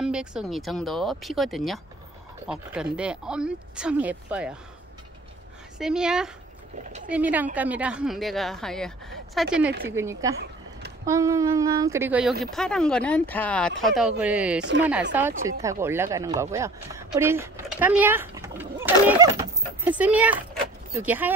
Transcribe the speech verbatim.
삼백송이 정도 피거든요. 어, 그런데 엄청 예뻐요. 쌤이야, 쌤이랑 까미랑 내가 사진을 찍으니까 엉엉엉. 그리고 여기 파란 거는 다 더덕을 심어놔서 줄 타고 올라가는 거고요. 우리 까미야, 까미, 쌤이야, 여기 하얀